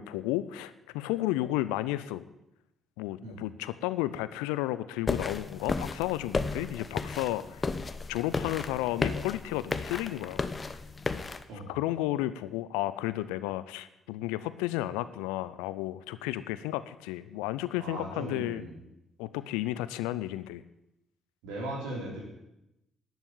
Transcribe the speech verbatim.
보고 좀 속으로 욕을 많이 했어. 뭐, 뭐 저딴 걸 발표 잘하라고 들고 나오는 건가? 박사가 좋은데? 이제 박사 졸업하는 사람이 퀄리티가 너무 쓰레기인 거야. 그래서 그런 거를 보고 아 그래도 내가 묵은 게 헛되진 않았구나 라고 좋게 좋게 생각했지. 뭐 안 좋게 아, 생각한들 좀 어떻게 이미 다 지난 일인데. 매 맞은 애들